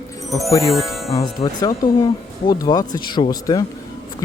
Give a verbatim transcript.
в період з двадцятого по двадцять шосте